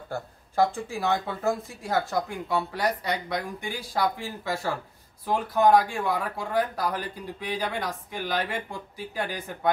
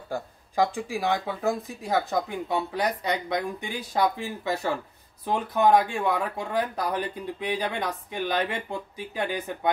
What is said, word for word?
সাতষট্টি নয়পল্টন সিটি হাট shopping complex এক বাই উনত্রিশ শাফিন ফ্যাশন। সোল খাওয়ার আগে অর্ডার করবেন তাহলে কিন্তু পেয়ে যাবেন আজকের লাইভের প্রত্যেকটা ড্রেসের